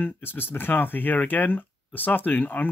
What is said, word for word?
It's Mister McCarthy here again. This afternoon I'm